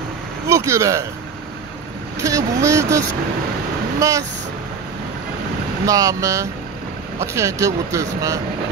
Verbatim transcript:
Look at that. Can you believe this mess? Nah, man. I can't get with this, man.